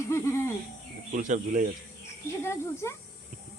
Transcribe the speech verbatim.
Police সব ঝুলে গেছে। কিসের জন্য ঝুলছে?